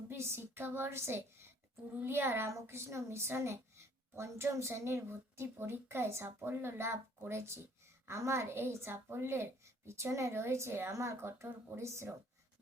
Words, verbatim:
চব্বিশ শিক্ষাবর্ষে পুরুলিয়া রামকৃষ্ণ মিশনে পঞ্চম শ্রেণীর ভর্তি পরীক্ষায় সাফল্য লাভ করেছি। আমার এই সাফল্যের পিছনে রয়েছে আমার কঠোর পরিশ্রম,